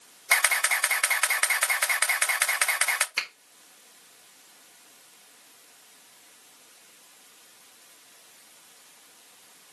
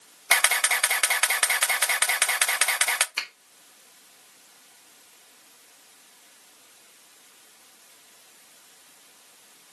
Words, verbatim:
(no speech)